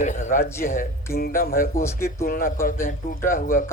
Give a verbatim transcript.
राज्य है, किंगडम है, उसकी तुलना करते हैं टूटा हुआ